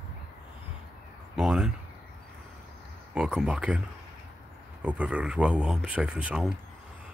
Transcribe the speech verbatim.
Morning. Welcome back in. Hope everyone's well, warm, safe and sound.